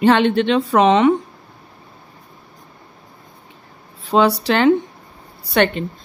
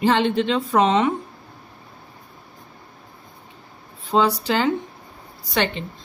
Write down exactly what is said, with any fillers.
यहाँ लिख देते हो फ्रॉम फर्स्ट एंड सेकंड।